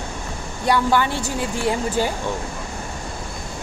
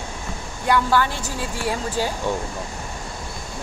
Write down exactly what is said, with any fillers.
ये अंबानी जी ने दी है मुझे।